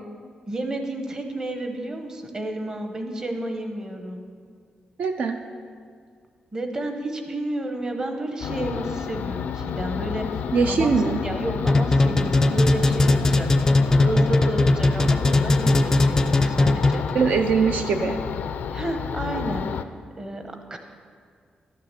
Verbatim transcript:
Yemediğim tek meyve biliyor musun? Elma. Ben hiç elma yemiyorum. Neden? Neden? Hiç bilmiyorum ya. Ben böyle şey elması seviyorum Çiğdem. Böyle Yeşil kabak mi? ya yok kabak seviyorum. Böyle şey olacak. Hızlı da olacak ama ben öyle seviyorum sadece. Biraz ezilmiş gibi. Heh, aynen. Ee,